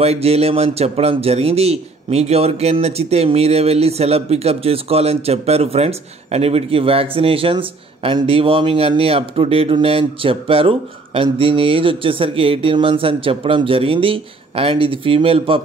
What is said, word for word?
Provide చేయలేమని చెప్పడం జరిగింది. మీకు ఎవరికైనా నచ్చితే మీరే వెళ్ళి సెలవు పికప్ చేసుకోవాలని చెప్పారు ఫ్రెండ్స్. అండ్ వీటికి వ్యాక్సినేషన్స్ అండ్ డీవార్మింగ్ అన్నీ అప్ టు డేట్ ఉన్నాయని చెప్పారు. అండ్ దీని ఏజ్ వచ్చేసరికి ఎయిటీన్ మంత్స్ అని చెప్పడం జరిగింది. అండ్ ఇది ఫీమేల్ పప్